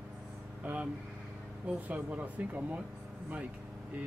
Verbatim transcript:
Um, also, what I think I might make